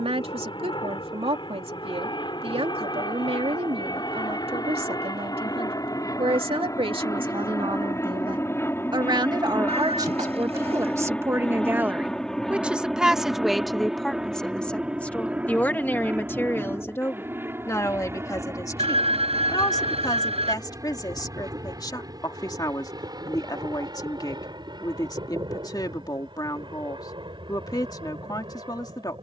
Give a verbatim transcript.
The match was a good one from all points of view. The young couple were married in Munich on October second, nineteen hundred, where a celebration was held in honor of the event. Around it are arches or pillars supporting a gallery, which is the passageway to the apartments of the second story. The ordinary material is adobe, not only because it is cheap, but also because it best resists earthquake shock. Office hours and the ever-waiting gig, with its imperturbable brown horse, who appeared to know quite as well as the doctor